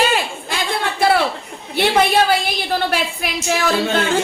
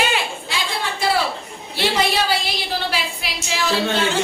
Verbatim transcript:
ऐसे मत करो, ये भैया भैया ये दोनों बेस्ट फ्रेंड्स हैं और इनका